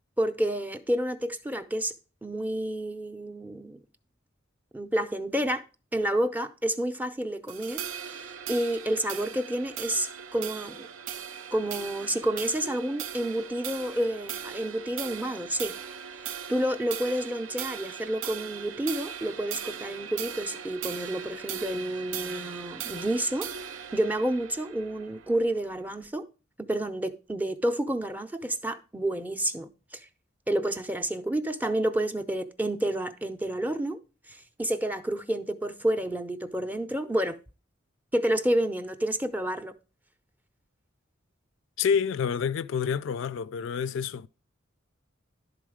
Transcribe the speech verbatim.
porque tiene una textura que es muy placentera en la boca, es muy fácil de comer y el sabor que tiene es como, como si comieses algún embutido, eh, embutido ahumado, sí. Tú lo, lo puedes lonchear y hacerlo como embutido, lo puedes cortar en cubitos y ponerlo, por ejemplo, en un guiso. Yo me hago mucho un curry de garbanzo, perdón, de, de tofu con garbanzo, que está buenísimo. Eh, lo puedes hacer así en cubitos, también lo puedes meter entero, entero al horno y se queda crujiente por fuera y blandito por dentro. Bueno, que te lo estoy vendiendo, tienes que probarlo. Sí, la verdad que podría probarlo, pero es eso.